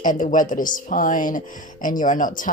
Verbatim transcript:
and the weather is fine and you are not tired